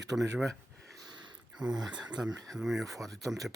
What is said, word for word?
Хто не живе, от, там, я думаю, хватить. Там це